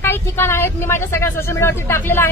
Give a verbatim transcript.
काही ठिकाण आहेत, मी माझ्या सगळ्या सोशल मीडियावरती टाकलेलं आहे.